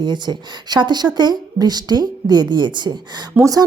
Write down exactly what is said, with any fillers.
দিয়েছে, সাথে সাথে বৃষ্টি দিয়ে দিয়েছে। মুসা